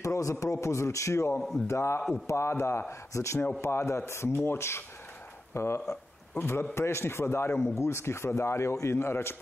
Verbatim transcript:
pravzaprav povzročijo, da upada, začne upadati moč prejšnjih vladarjev, mogulskih vladarjev in